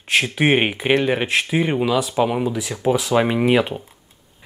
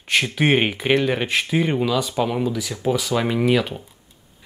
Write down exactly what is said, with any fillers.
четыре. Креллера четыре у нас, по-моему, до сих пор с вами нету.